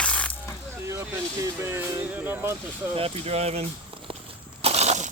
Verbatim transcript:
See you up in Cape Bay. Happy driving.